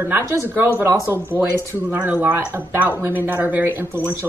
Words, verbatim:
not just girls, but also boys to learn a lot about women that are very influential